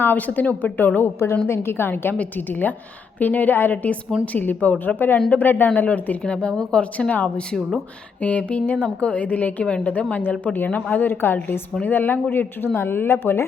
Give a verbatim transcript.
ആവശ്യത്തിന് ഉപ്പിട്ടോളൂ. ഉപ്പിടുന്നത് എനിക്ക് കാണിക്കാൻ പറ്റിയിട്ടില്ല. പിന്നെ ഒരു അര ടീസ്പൂൺ ചില്ലി പൗഡർ. അപ്പോൾ രണ്ട് ബ്രെഡാണല്ലോ എടുത്തിരിക്കുന്നത്, അപ്പോൾ നമുക്ക് കുറച്ചേ ആവശ്യമുള്ളൂ. പിന്നെ നമുക്ക് ഇതിലേക്ക് വേണ്ടത് മഞ്ഞൾപ്പൊടിയാണ്, അതൊരു കാൽ ടീസ്പൂൺ. ഇതെല്ലാം കൂടി ഇട്ടിട്ട് നല്ല പോലെ